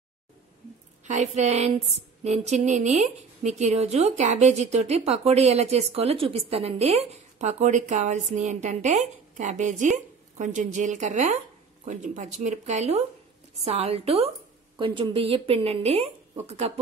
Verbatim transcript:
Hi friends, నేను చిన్నిని మీకు ఈరోజు క్యాబేజీ తోటి పకోడీ ఎలా చేసుకోవాలో చూపిస్తానండి. పకోడీకి కావాల్సినవి ఏంటంటే క్యాబేజీ, కొంచెం జీలకర్ర, కొంచెం పచ్చిమిరపకాయలు, సాల్ట్, కొంచెం బియ్యం పిండి అండి, ఒక కప్పు